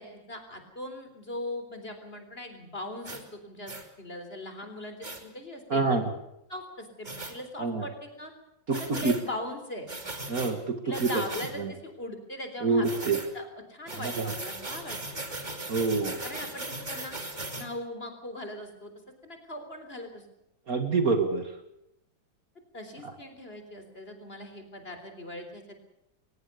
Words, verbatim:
त्यांचा आतून जो म्हणजे आपण म्हणतो ना, एक बाउन्स असतो तुमच्या स्किनला जसं लहान मुलांची स्किन कशी असते हां, एकदम हां. सॉफ्ट असते. तिला सॉफ्ट हां. वाटते का? तर तिला एक तुकतुकीत. बाउन्स आहे. हां, तिला तुकतुकीत दाबलं असते. तर ती हं. अशी उडते त्याच्यावर हात उडते. तर छान हां, वाटतं हां. आपल्याला बघा वाटतं. हो. आणि आपण ते त्यांना खाऊ, माखू घालत असतो. तसंच त्यांना खाऊ पण घालत असतो. अगदी बरोबर. तर तशी आ स्किन ठेवायची असेल तर तुम्हाला हे पदार्थ दिवाळीच्या ह्याच्यात